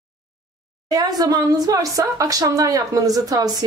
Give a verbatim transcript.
Eğer zamanınız varsa akşamdan yapmanızı tavsiye ederim.